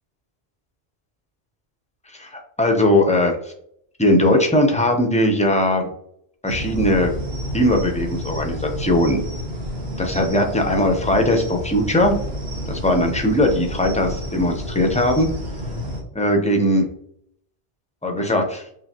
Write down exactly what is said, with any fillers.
Also äh, hier in Deutschland haben wir ja verschiedene Klimabewegungsorganisationen. Das hat, wir hatten ja einmal Fridays for Future. Das waren dann Schüler, die freitags demonstriert haben äh, gegen, äh, gesagt,